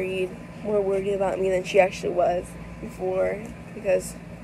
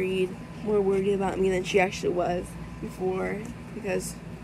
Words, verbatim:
more worried about me than she actually was before, because